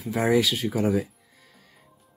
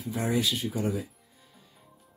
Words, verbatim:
For variations, we've got a bit